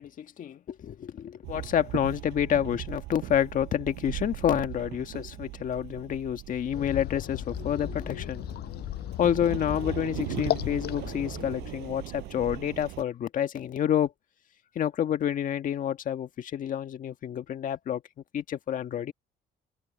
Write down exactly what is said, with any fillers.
twenty sixteen, WhatsApp launched a beta version of two-factor authentication for Android users, which allowed them to use their email addresses for further protection. Also in November twenty sixteen, Facebook ceased collecting WhatsApp store data for advertising in Europe. In October twenty nineteen, WhatsApp officially launched a new fingerprint app locking feature for Android.